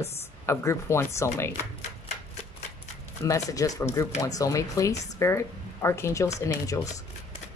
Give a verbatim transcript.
of Group one Soulmate. Messages from Group one Soulmate, please, Spirit, Archangels, and Angels.